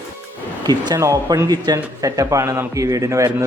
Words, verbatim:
Kitchen open kitchen സെറ്റപ്പാണ് നമുക്ക് ഈ വീടിന് വരുന്നത്.